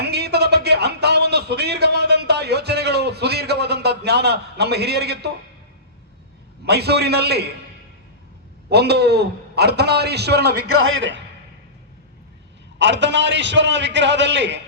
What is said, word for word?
ಸಂಗೀತದ ಬಗ್ಗೆ ಅಂತ ಒಂದು ಸುದೀರ್ಘವಾದಂತಹ ಯೋಚನೆಗಳು, ಸುದೀರ್ಘವಾದಂತಹ ಜ್ಞಾನ ನಮ್ಮ ಹಿರಿಯರಿಗಿತ್ತು. ಮೈಸೂರಿನಲ್ಲಿ ಒಂದು ಅರ್ಧನಾರೀಶ್ವರನ ವಿಗ್ರಹ ಇದೆ. ಅರ್ಧನಾರೀಶ್ವರನ ವಿಗ್ರಹದಲ್ಲಿ